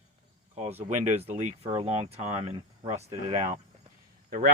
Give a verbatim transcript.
caused the windows to leak for a long time and rusted it out.